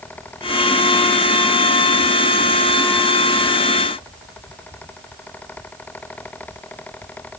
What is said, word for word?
(no speech)